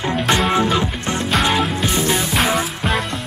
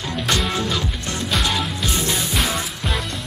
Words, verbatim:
(no speech)